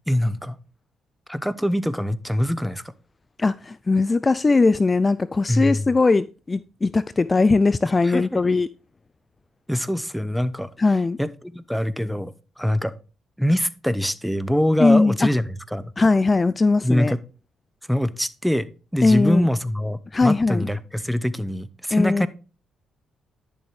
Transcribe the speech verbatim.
え、なんか、高跳びとかめっちゃむずくないですか？あ、難しいですね。なんかうん。腰すごい、い痛くて大変でした、背面跳び。え、そうっすよね。なんか、はい。やってることあるけど、あ、なんか、ミスったりして棒えー、が落ちるじゃあ、ないですか。はいはい、落ちますで、なんか、ね。その落ちて、で、えー、自分もその、マットにはいはい。落下するときに、え背中にー